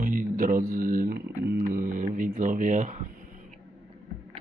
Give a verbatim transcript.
Moi drodzy widzowie,